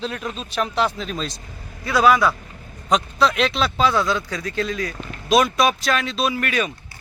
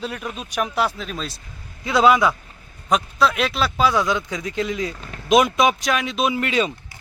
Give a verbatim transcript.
Litre दूध क्षमता असणारी म्हैस तिथं बांधा. फक्त एक लाख पाच हजारात खरेदी केलेली आहे. दोन टॉपच्या आणि दोन मीडियम